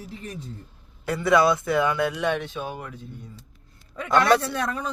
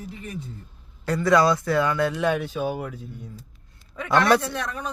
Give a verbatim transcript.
എന്തൊരവസ്ഥയാണ്, എല്ലാവരും ശോകം അടിച്ചിരിക്കുന്നു.